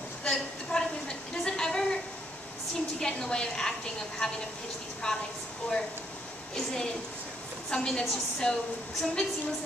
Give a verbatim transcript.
the, the product placement, does it ever seem to get in the way of acting, of having to pitch these products, or is it something that's just so, some of it's seamless